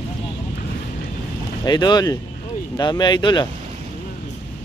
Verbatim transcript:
Idol, dami idol ah.